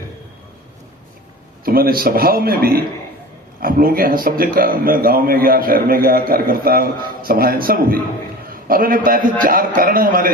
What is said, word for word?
तो मैंने सभाओं में भी आप लोगों के यहाँ सब जगह, मैं गांव में गया, शहर में गया, कार्यकर्ता सभाएं सब हुई, और मैंने बताया था चार कारण हमारे